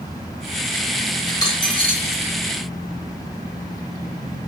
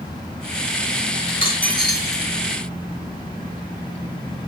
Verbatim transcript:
(no speech)